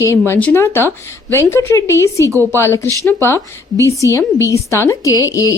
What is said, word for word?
K Manjunatha, Venkatareddy, C ಗೋಪಾಲಕೃಷ್ಣಪ್ಪ, BCM B ಸ್ಥಾನಕ್ಕೆ A